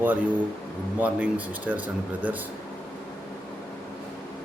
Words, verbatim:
How are you? Good morning, sisters and brothers.